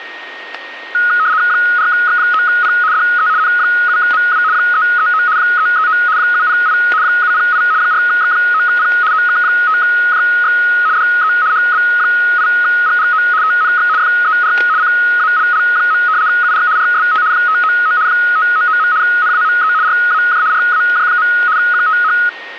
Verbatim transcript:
(no speech)